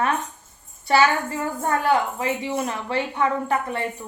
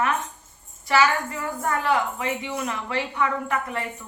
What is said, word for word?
हा चारच दिवस झालं वही देऊन वही फाडून टाकलाय तू.